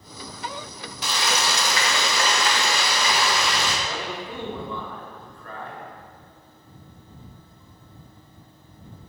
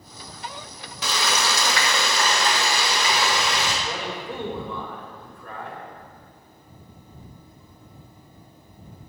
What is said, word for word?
What a fool am I, he cried.